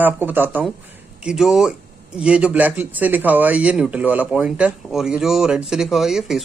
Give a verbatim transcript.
आपको बताता हूँ कि जो ये जो ब्लैक से लिखा हुआ है ये न्यूट्रल वाला पॉइंट है और ये जो रेड से लिखा हुआ है ये फेस